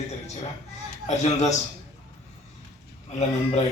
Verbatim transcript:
தெரிவிச்சுக்கிறேன். அர்ஜுன் தாஸ் நல்ல நண்பராக